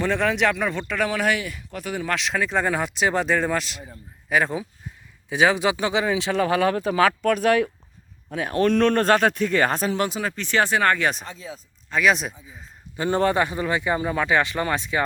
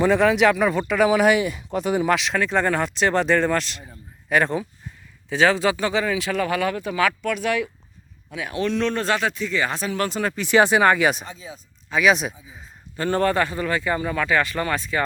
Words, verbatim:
মনে করেন যে আপনার ভুট্টাটা মনে হয় কতদিন মাসখানিক লাগানো হচ্ছে বা দেড় মাস এরকম, তো যাই হোক যত্ন করেন ইনশাল্লাহ ভালো হবে। তো মাঠ পর্যায়ে মানে অন্য অন্য জাতের থেকে হাসান বনসনের পিছিয়ে আছে না আগে আছে? আগে আছে, আগে আছে। ধন্যবাদ আসাদুল ভাইকে, আমরা মাঠে আসলাম আজকে।